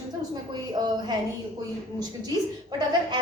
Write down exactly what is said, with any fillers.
उसमें कोई है नहीं कोई मुश्किल चीज़, बट अगर